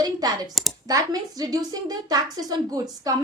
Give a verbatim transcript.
tariffs. That means reducing the taxes on goods coming